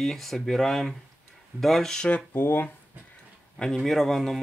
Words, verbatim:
И собираем дальше по анимированному